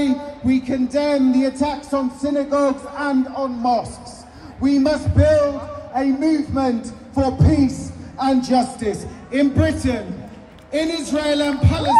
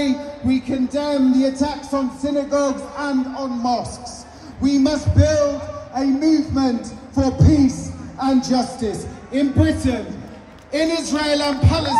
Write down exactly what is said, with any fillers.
We condemn the attacks on synagogues and on mosques. We must build a movement for peace and justice in Britain, in Israel and Palestine.